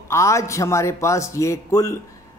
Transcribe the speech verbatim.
आज हमारे पास ये कुल